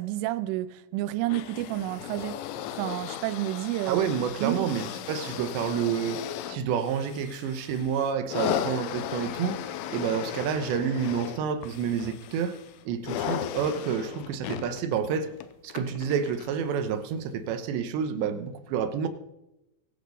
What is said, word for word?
bizarre de ne rien écouter pendant un trajet. Enfin, je sais pas, je me dis. Euh... Ah ouais, moi clairement, mais je sais pas si je dois faire le. Si je dois ranger quelque chose chez moi et que ça va prendre un peu de temps et tout, et ben dans ce cas-là, j'allume une enceinte où je mets mes écouteurs et tout de suite, hop, je trouve que ça fait passer. Bah en fait, c'est comme tu disais avec le trajet, voilà, j'ai l'impression que ça fait passer les choses bah, beaucoup plus rapidement.